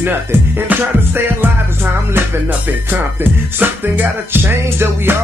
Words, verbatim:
nothing. And trying to stay alive is how I'm living up in Compton. Something gotta change, though we all